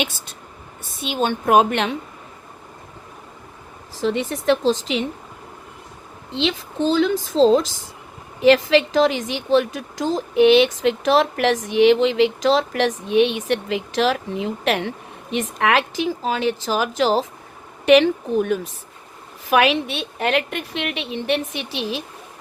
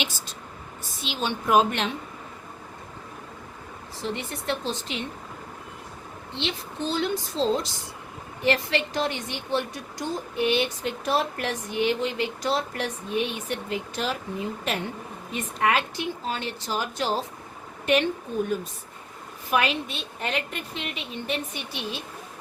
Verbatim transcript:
Next, see one problem. So this is the question. If Coulomb's force F vector is equal to two A x vector plus A y vector plus A z vector Newton is acting on a charge of ten coulombs, find the electric field intensity